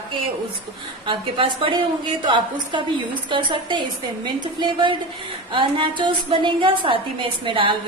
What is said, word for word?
के उसको आपके पास पड़े होंगे तो आप उसका भी यूज कर सकते हैं। इसमें मिंट फ्लेवर्ड नाचोस बनेगा, साथ ही में इसमें डाल